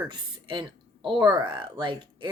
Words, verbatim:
and aura, like